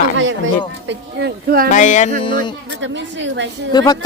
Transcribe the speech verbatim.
เฮ็ดใบอันมันจะมีชื่อใบชื่อคือผัก